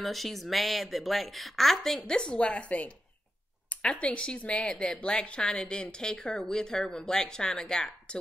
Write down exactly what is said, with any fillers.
know, she's mad that Blac, I think, this is what I think. I think she's mad that Blac Chyna didn't take her with her when Blac Chyna got to